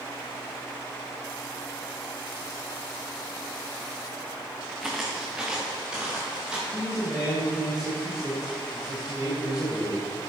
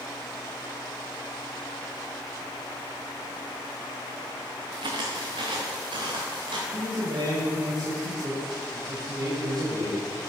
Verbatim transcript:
He's a man who wants sixty-six, sixty-eight years of age.